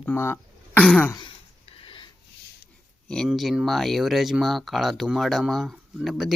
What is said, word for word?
માં એન્જિનમાં એવરેજમાં કાળા ધુમાડામાં ને બધી